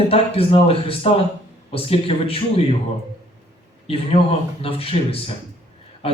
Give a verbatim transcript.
Так пізнали Христа, оскільки ви чули Його і в Нього навчилися.